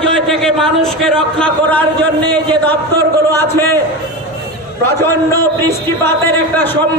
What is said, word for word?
থেকে মানুষকে রক্ষা করার জন্য যে দপ্তরগুলো আছে, প্রচন্ড বৃষ্টিপাতের একটা